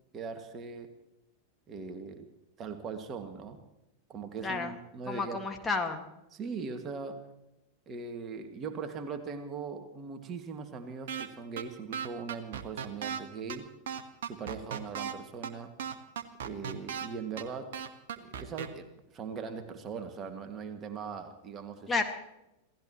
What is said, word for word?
quedarse eh, tal cual son, ¿no? Como que eso no, Claro, no como, debería. como estaban. Sí, o sea, eh, yo por ejemplo tengo muchísimos amigos que son gays, incluso una de mis mejores amigas es gay, su pareja es una gran persona, eh, y en verdad esa- eh, son grandes personas, o sea, no, no hay un tema, digamos, es- Claro,